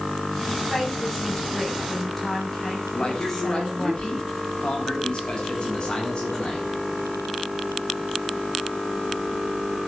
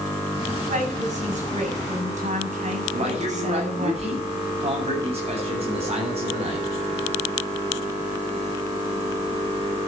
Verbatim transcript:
Might hear your breath repeat. All her beats questions in the silence of the night.